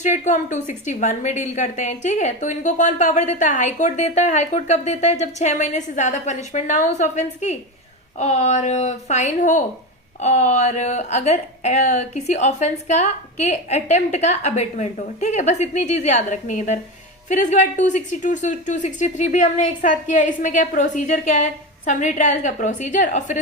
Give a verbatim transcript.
Rate को हम to sixty one में डील करते हैं, ठीक है। तो इनको कौन पावर देता है? हाई कोर्ट देता है। हाई कोर्ट कब देता है? जब छह महीने से ज्यादा पनिशमेंट ना हो उस ऑफेंस की और फाइन हो, और अगर आ, किसी ऑफेंस का के अटेम्प्ट का अबेटमेंट हो, ठीक है। बस इतनी चीज याद रखनी है इधर। फिर इसके बाद to sixty two, to sixty three भी हमने एक साथ किया। इसमें क्या प्रोसीजर क्या है? समरी ट्रायल का प्रोसीजर, और फिर